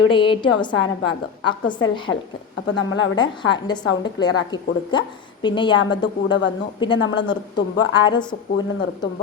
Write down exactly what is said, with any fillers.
ഇവിടെ ഏറ്റവും അവസാന ഭാഗം അക്സൽ ഹൽക്ക്. അപ്പോൾ നമ്മളവിടെ ഹാൻ്റെ സൗണ്ട് ക്ലിയർ ആക്കി കൊടുക്കുക. പിന്നെ യാമദ് കൂടെ വന്നു. പിന്നെ നമ്മൾ നിർത്തുമ്പോൾ ആര സുക്കൂനിൽ നിർത്തുമ്പോൾ